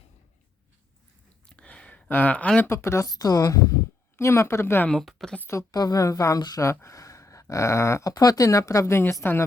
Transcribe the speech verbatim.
Ale po prostu nie ma problemu. Po prostu powiem wam, że opłaty naprawdę nie stanowią